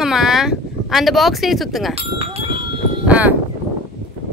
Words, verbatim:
அந்த பாக்ஸ்லயே சுத்துங்க. ஆ